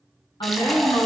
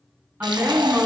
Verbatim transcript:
Andrea